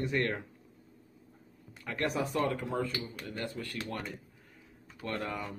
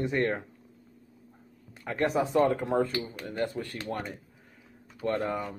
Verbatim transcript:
Here. I guess I saw the commercial and that's what she wanted. But um